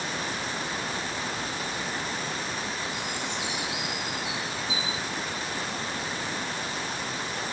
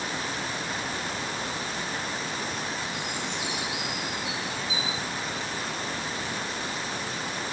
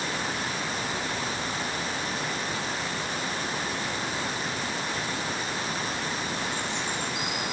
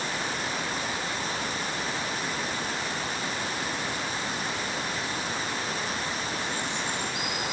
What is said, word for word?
(no speech)